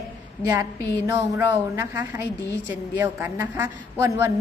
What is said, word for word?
ญาติพี่น้องเรานะคะให้ดีเช่นเดียวกันนะคะวันวัน